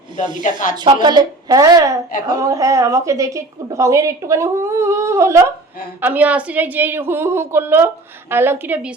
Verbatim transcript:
ডগিটা কাজ সকালে হ্যাঁ এখন হ্যাঁ আমাকে দেখে ঢঙের একটুখানি হু হলো আমি আসতে যাই যে হু হু করলো আলাম কিরে